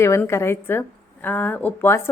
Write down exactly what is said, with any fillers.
जेवण करायचं. उपवास